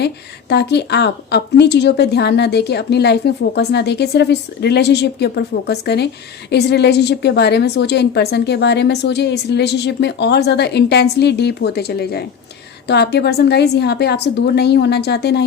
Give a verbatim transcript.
ताकि आप अपनी चीज़ों पे ध्यान ना देके, अपनी लाइफ में फोकस ना देके सिर्फ इस रिलेशनशिप के ऊपर फोकस करें, इस रिलेशनशिप के बारे में सोचें, इन पर्सन के बारे में सोचें, इस रिलेशनशिप में और ज़्यादा इंटेंसली डीप होते चले जाएं। तो आपके पर्सन गाइस यहाँ पे आपसे दूर नहीं होना चाहते, ना